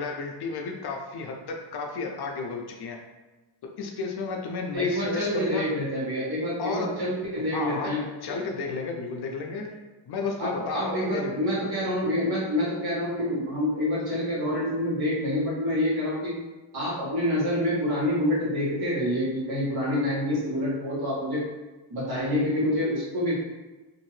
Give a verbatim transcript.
Reliability में भी काफी हद तक काफी आगे हो चुकी हैं। तो इस केस में मैं तुम्हें नहीं सजेस्ट करूंगा, एक बार और चल के देख लेते हैं, चल के देख लेंगे, बिल्कुल देख लेंगे। मैं बस आप आप एक बार, मैं तो कह रहा हूँ मैं मैं तो कह रहा हूँ कि हम एक बार चल के लॉरेंस में देख लेंगे, बट मैं ये कह रहा हूँ कि आप अपने नजर में पुरानी बुलेट देखते रहिए कि कहीं पुरानी नाइनटीज़ की बुलेट हो तो आप मुझे बताइए, क्योंकि मुझे उसको भी